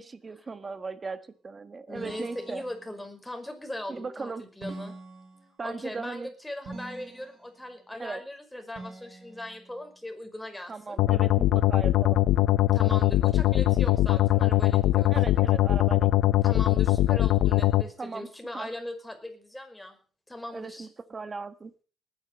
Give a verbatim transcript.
değişik insanlar var gerçekten hani. Evet, neyse, neyse. iyi bakalım. Tamam, çok güzel oldu bu tatil planı. Bence okay, ben hani... Gökçe'ye de haber veriyorum. Otel ayarlarız. Evet. Rezervasyonu şimdiden yapalım ki uyguna gelsin. Tamam. Evet, mutlaka yapalım. Tamamdır. Uçak bileti yok zaten. Arabayla gidiyoruz. Evet evet arabayla. Tamamdır. Süper oldu bunu netleştirdiğimiz. Tamam. Çünkü ben ailemle de tatile gideceğim ya. Tamamdır. Evet, mutlaka lazım.